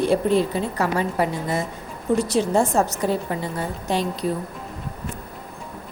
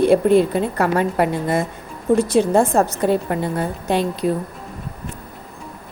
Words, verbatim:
எப்படி இருக்குன்னு கமெண்ட் பண்ணுங்கள். பிடிச்சிருந்தா சப்ஸ்கிரைப் பண்ணுங்கள். தேங்க்யூ.